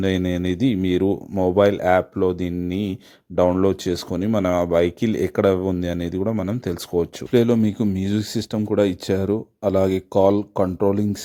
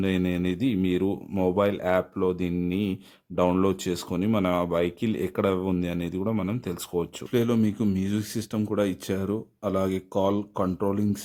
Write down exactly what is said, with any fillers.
అనేది మీరు మొబైల్ యాప్లో దీన్ని డౌన్లోడ్ చేసుకొని మన వెహికల్ ఎక్కడ ఉంది అనేది కూడా మనం తెలుసుకోవచ్చు. డిస్ప్లేలో మీకు మ్యూజిక్ సిస్టమ్ కూడా ఇచ్చారు, అలాగే కాల్ కంట్రోలింగ్